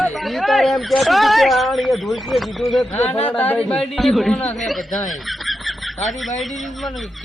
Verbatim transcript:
ઈ તારે એમ કહેતી કે આણીએ ઢોલકીએ કીધું છે કે ફલાણા બાઈડી કોના છે બધાય તારી બાઈડી મને